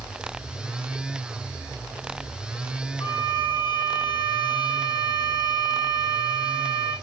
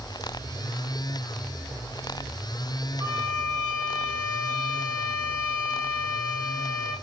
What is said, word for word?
(no speech)